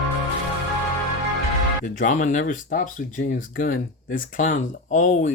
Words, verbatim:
The drama never stops with James Gunn. This clown's always